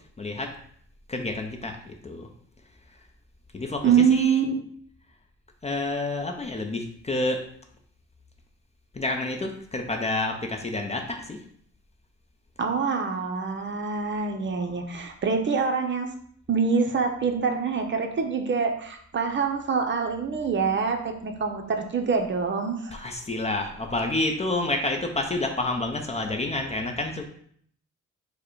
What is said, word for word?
melihat kegiatan kita gitu. Jadi fokusnya hmm. sih eh, apa ya lebih ke pencarangan itu kepada aplikasi dan data sih. Oh alah, ya ya. Berarti orang yang bisa pintar nge-hacker itu juga paham soal ini ya, teknik komputer juga dong. Pastilah, apalagi itu mereka itu pasti udah paham banget soal jaringan karena kan